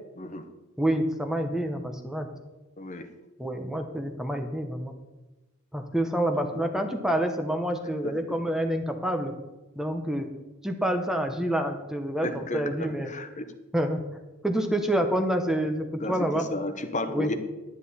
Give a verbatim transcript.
Mm-hmm. Oui, ça m'a aidé la bastonnade. Oui. Oui, moi je te dis, ça m'a aidé vraiment. Parce que sans la bastonnade, quand tu parlais, c'est moi je te regardais comme un incapable. Donc, euh, tu parles sans agir là, tu te regardes comme ça et dis, mais que tout ce que tu racontes là, c'est pour toi là-bas. Tu parles, oui.